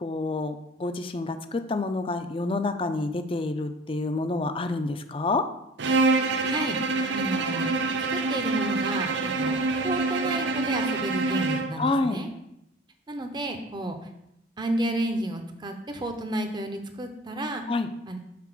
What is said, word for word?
こう、ご自身が作ったものが世の中に出ているっていうものはあるんですか？はい、あの、作っているものが、えっと、フォートナイトで遊べるゲームなんですはい。ね。なので、こう、アンリアルエンジンを使ってフォートナイト用に作ったら、はい。あ